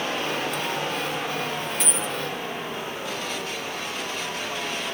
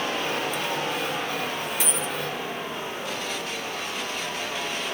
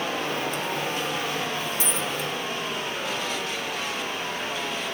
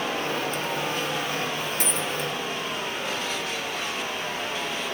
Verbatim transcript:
(no speech)